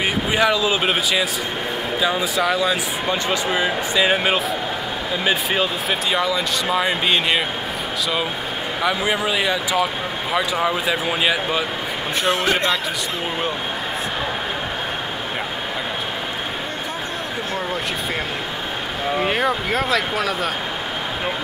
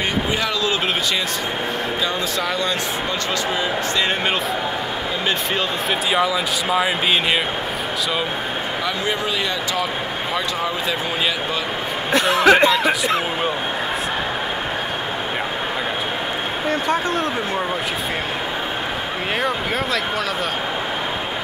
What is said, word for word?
We, we had a little bit of a chance down on the sidelines. A bunch of us were standing in the middle, in midfield at the fifty yard line, just admiring being here. So I mean, we haven't really had talked heart to heart with everyone yet, but I'm sure when we get back to the school we will. Yeah, I got you. Man, talk a little bit more about your family. I mean, you're, you're like one of the